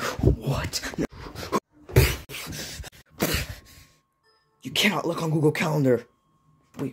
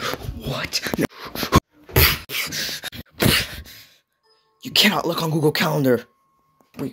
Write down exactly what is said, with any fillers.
What? You cannot look on Google Calendar.